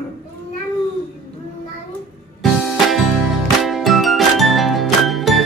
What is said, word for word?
(no speech)